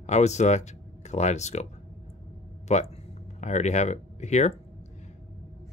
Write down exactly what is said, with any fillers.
I would select Kaleidoscope, but I already have it here.